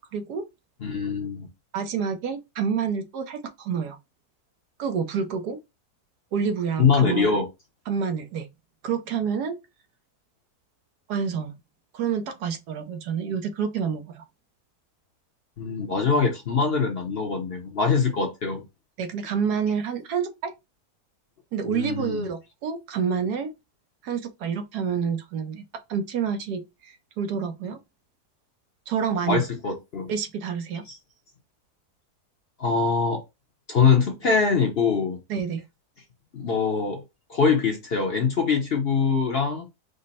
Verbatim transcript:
그리고 음. 마지막에 간마늘 또 살짝 더 넣어요. 끄고 불 끄고 올리브유랑 간마늘이요? 간마늘 네 그렇게 하면은 완성. 그러면 딱 맛있더라고요. 저는 요새 그렇게만 먹어요. 음, 마지막에 간마늘은 안 넣어봤네요. 맛있을 것 같아요. 네, 근데 간마늘 한, 한 숟갈? 근데 올리브유 음. 넣고 간마늘 한 숟갈 이렇게 하면은 저는 네, 딱 감칠맛이 돌더라고요. 저랑 많이 맛있을 것 같아요. 레시피 다르세요? 어, 저는 투펜이고 네네. 뭐 거의 비슷해요. 엔초비 튜브랑